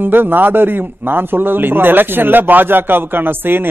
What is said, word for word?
நாடறியும் நான் சொல்றது இந்த எலெக்ஷன்ல பாஜகவுக்கான சேனை